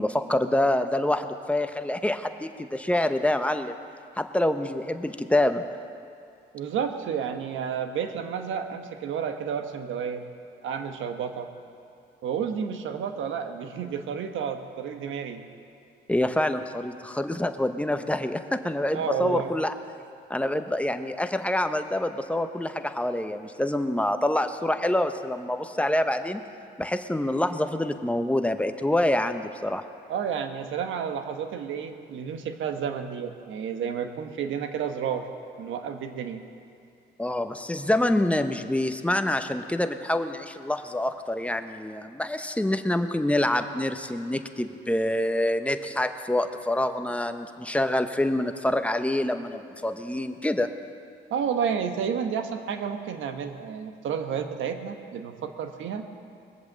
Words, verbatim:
بفكر ده ده لوحده كفايه يخلي اي حد يكتب. ده شعر ده يا معلم، حتى لو مش بيحب الكتابه. بالظبط. يعني آه، بقيت لما ازهق امسك الورقه كده وارسم دواير، اعمل شخبطه، واقول دي مش شخبطه، لا دي دي خريطه طريق دماغي. هي فعلا خريطه خريطه هتودينا في داهيه. انا بقيت اه بصور كل والله. ح- انا بقيت ب... يعني اخر حاجه عملتها بقيت بصور كل حاجه حواليا. مش لازم اطلع الصوره حلوه، بس لما ابص عليها بعدين بحس ان اللحظه فضلت موجوده. بقت هوايه عندي بصراحه. اه يعني يا سلام على اللحظات اللي ايه اللي نمسك فيها الزمن دي، يعني زي ما يكون في ايدينا كده زرار نوقف بيه الدنيا. اه بس الزمن مش بيسمعنا، عشان كده بنحاول نعيش اللحظة أكتر. يعني بحس إن إحنا ممكن نلعب، نرسم، نكتب، آه، نضحك في وقت فراغنا، نشغل فيلم نتفرج عليه لما نبقى فاضيين كده. اه والله، يعني تقريبا دي احسن حاجه ممكن نعملها، يعني نختار الهوايات بتاعتنا اللي بنفكر فيها